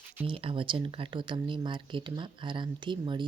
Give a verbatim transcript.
આ વજન કાંટો તમને માર્કેટમાં આરામથી મળી